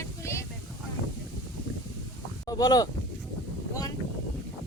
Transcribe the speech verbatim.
বলো